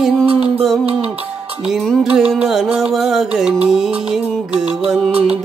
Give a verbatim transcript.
இன்பம் இன்று நனவாக நீ இங்கு வந்த